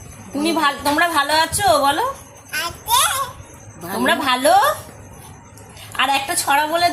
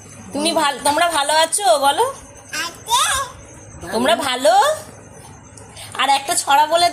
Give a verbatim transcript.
তুমি ভালো, তোমরা ভালো আছো বলো? তোমরা ভালো? আর একটা ছড়া বলে